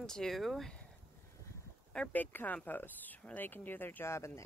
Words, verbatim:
To our big compost where they can do their job in there.